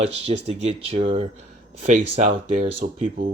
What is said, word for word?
much just to get your face out there so people